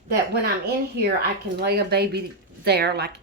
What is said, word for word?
that when I'm in here, I can lay a baby there like